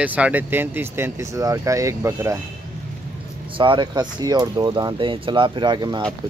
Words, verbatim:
साढ़े तैंतीस तैंतीस हज़ार का एक बकरा है, सारे खस्सी और दो दांत हैं। चला फिरा के मैं आपको